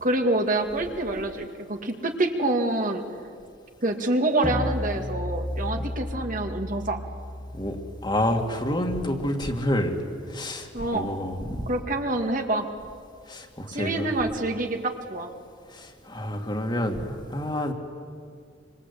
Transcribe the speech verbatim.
그리고 내가 꿀팁 알려줄게. 그 기프티콘 그 중고거래 하는 데에서 영화 티켓 사면 엄청 싸. 오, 아, 그런 또 꿀팁을. 어, 어, 그렇게 한번 해봐. 오케이, 취미생활 그럼. 즐기기 딱 좋아. 아, 그러면, 아,